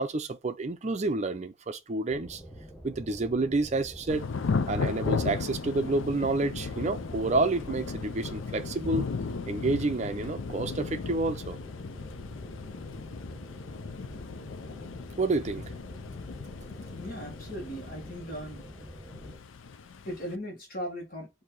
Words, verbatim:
also support inclusive learning for students with disabilities, as you said, and enables access to the global knowledge. You know, overall, it makes education flexible, engaging, and you know, cost effective also. What do you think? Yeah, absolutely. I think um, it eliminates travel com-